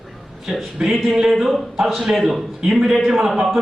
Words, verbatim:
Breathing లేదు, pulse లేదు. Immediately మన పక్క